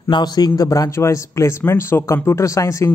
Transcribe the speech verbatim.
Now seeing the branch wise placement. So computer science